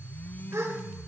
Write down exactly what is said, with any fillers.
(no speech)